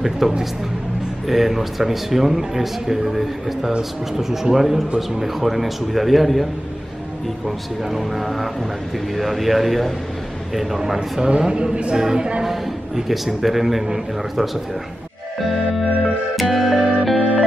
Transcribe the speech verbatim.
Aspecto autista. Eh, nuestra misión es que estos, estos usuarios pues, mejoren en su vida diaria y consigan una, una actividad diaria eh, normalizada eh, y que se integren en, en el resto de la sociedad.